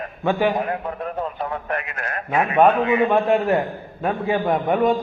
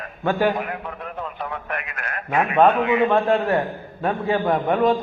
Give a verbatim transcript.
ಮತ್ತೆ ನಾನು ಬಾಬುಗಳು ಮಾತಾಡಿದೆ, ನಮ್ಗೆ ಬಲವಂತ